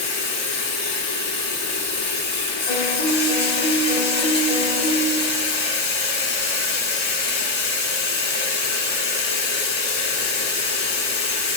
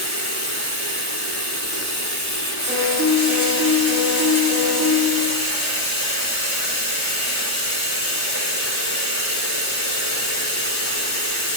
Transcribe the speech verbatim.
(no speech)